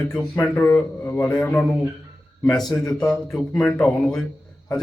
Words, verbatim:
Equipment ਵਾਲਿਆਂ ਉਹਨਾਂ ਨੂੰ ਮੈਸੇਜ ਦਿੱਤਾ, ਇਕਵਿਪਮੈਂਟ ਆਨ ਹੋਏ।